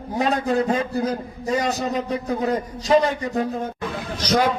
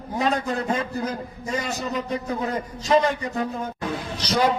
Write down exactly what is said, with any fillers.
মনে করে ভোট দিবেন এই আশাবাদ ব্যক্ত করে সবাইকে ধন্যবাদ। সব